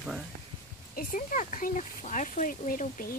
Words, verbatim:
But isn't that kind of far for a little baby?